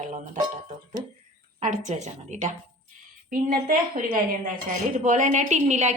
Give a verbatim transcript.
വെള്ളമൊന്നും തട്ടാത്ത കൊടുത്ത് അടച്ചു വെച്ചാൽ മതി കേട്ടോ. പിന്നത്തെ ഒരു കാര്യം എന്താ വെച്ചാൽ ഇതുപോലെ തന്നെ ടിന്നിലാക്കി